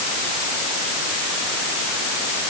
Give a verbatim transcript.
(no speech)